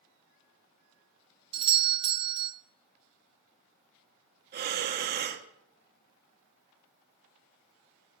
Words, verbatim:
(no speech)